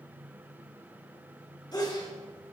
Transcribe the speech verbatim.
(no speech)